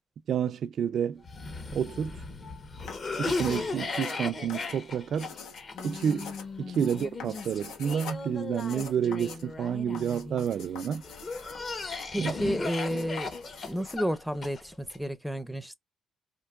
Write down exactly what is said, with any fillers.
yan şekilde oturt. Üstüne iki yüz santimlik toprak at. iki ile dört hafta arasında filizlenmeyi görebilirsin falan gibi cevaplar verdi bana. Peki e, nasıl bir ortamda yetişmesi gerekiyor? Yani güneş